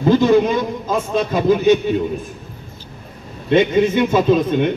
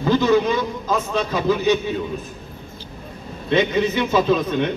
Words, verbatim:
Bu durumu asla kabul etmiyoruz. Ve krizin faturasını